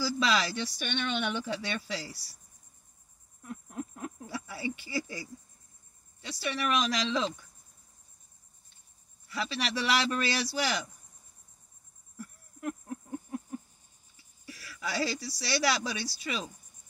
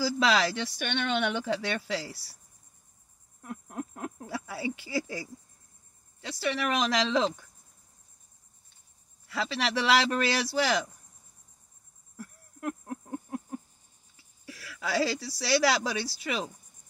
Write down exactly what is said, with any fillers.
Goodbye. Just turn around and look at their face. I'm kidding. Just turn around and look. Happened at the library as well. I hate to say that, but it's true.